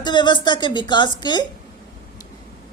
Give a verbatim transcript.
अर्थव्यवस्था के विकास के